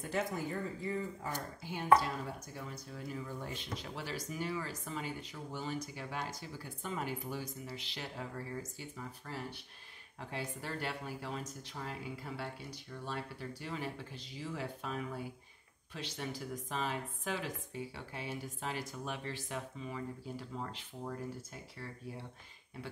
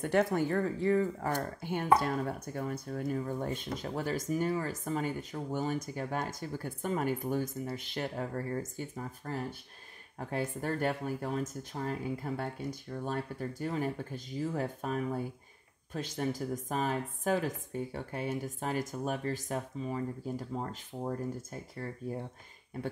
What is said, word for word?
So definitely you're, you are hands down about to go into a new relationship, whether it's new or it's somebody that you're willing to go back to, because somebody's losing their shit over here. Excuse my French. Okay, so they're definitely going to try and come back into your life, but they're doing it because you have finally pushed them to the side, so to speak, okay, and decided to love yourself more and to begin to march forward and to take care of you.